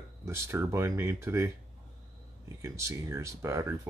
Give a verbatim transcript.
this turbine made today. You can see here's the battery